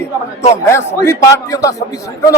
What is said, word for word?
तो मैं सभी पार्टियों का, सभी संगठनों